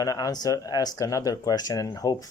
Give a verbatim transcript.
I'm gonna answer ask another question and hope